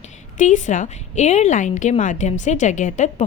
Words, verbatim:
तीसरा, एयरलाइन के माध्यम से जगह तक